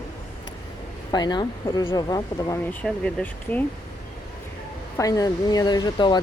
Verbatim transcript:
Fajna, różowa, podoba mi się, dwie dyszki. Fajne, nie dość, że to ładnie